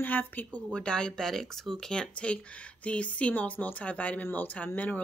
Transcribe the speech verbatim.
have people who are diabetics who can't take the C M O S multivitamin, multi-mineral